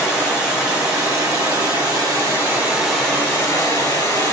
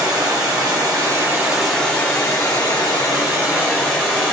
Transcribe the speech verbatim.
(no speech)